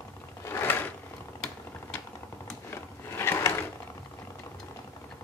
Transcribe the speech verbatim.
(no speech)